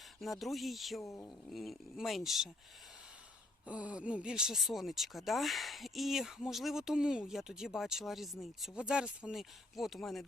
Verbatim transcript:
на другій менше. Ну, більше сонечка, да? І, можливо, тому я тоді бачила різницю. От зараз вони, от у мене